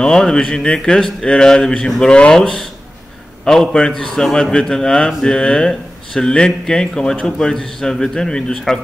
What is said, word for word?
No, depois next era depois browse. Au parênteses tamat button am de select quem como tu parênteses button Windows